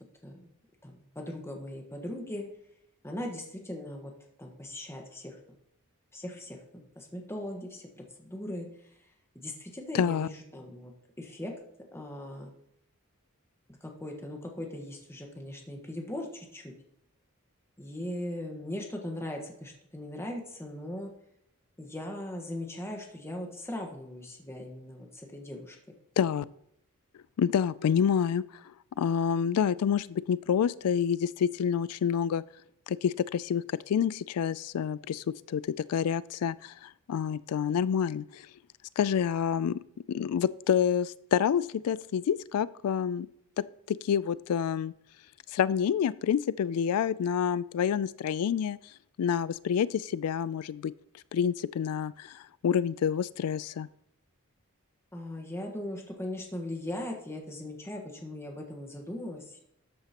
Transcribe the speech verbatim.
вот там, подруга моей подруги, она действительно вот там посещает всех, всех-всех, там, косметологи, все процедуры. Действительно, я Так. вижу там вот эффект а, какой-то, ну какой-то есть уже, конечно, и перебор чуть-чуть. И мне что-то нравится, мне что-то не нравится, но я замечаю, что я вот сравниваю себя именно вот с этой девушкой. Так. Да, понимаю. Ам, да, это может быть непросто, и действительно очень много каких-то красивых картинок сейчас э, присутствует, и такая реакция, а, это нормально. Скажи, а м, вот э, старалась ли ты отследить, как ам, так- такие вот ам, сравнения, в принципе, влияют на твое настроение, на восприятие себя, может быть, в принципе, на уровень твоего стресса? А, Я думаю, что, конечно, влияет, я это замечаю, почему я об этом и задумалась.